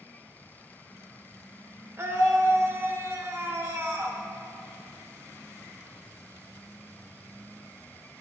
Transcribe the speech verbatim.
(no speech)